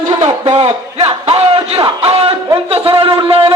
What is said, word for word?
জিন্দাবাদ, আজ আজ মন্তেশ্বরের উন্নয়ন